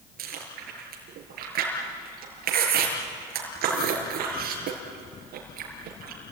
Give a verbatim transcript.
(no speech)